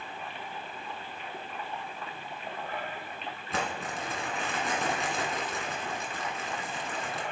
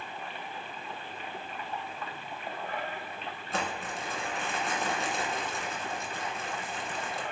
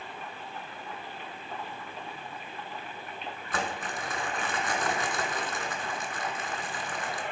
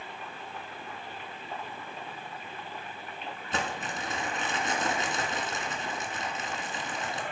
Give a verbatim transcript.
(no speech)